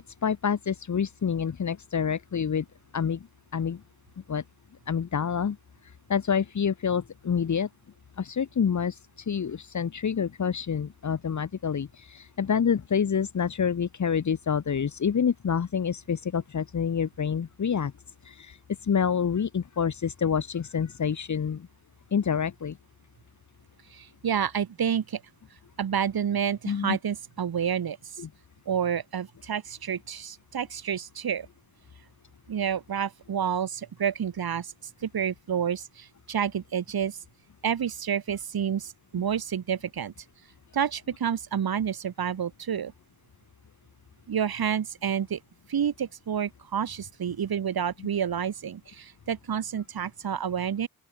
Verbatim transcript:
It bypasses reasoning and connects directly with amig, amig, what amygdala. That's why fear feels immediate. A certain must-use and trigger caution automatically. Abandoned places naturally carry these odors. Even if nothing is physical threatening, your brain reacts. Smell reinforces the watching sensation indirectly. Yeah, I think abandonment heightens awareness or of texture t- textures too. You know, rough walls, broken glass, slippery floors, jagged edges. Every surface seems more significant. Touch becomes a minor survival too. Your hands and feet explore cautiously even without realizing that constant tactile awareness.